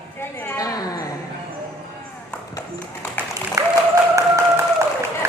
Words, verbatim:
ได้เลย